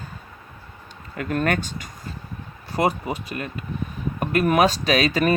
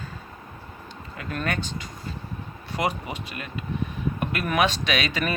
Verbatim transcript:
लेकिन next fourth postulate अभी must है, इतनी